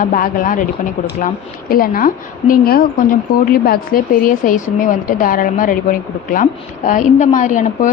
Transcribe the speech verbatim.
பேக்கெல்லாம் ready பண்ணி கொடுக்கலாம். இல்லைனா நீங்கள் கொஞ்சம் போட்லி பேக்ஸ்லேயே பெரிய சைஸுமே வந்துட்டு தாராளமாக ரெடி பண்ணி கொடுக்கலாம். இந்த மாதிரியான